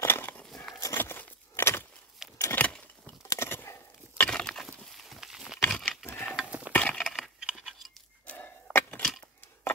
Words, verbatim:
(no speech)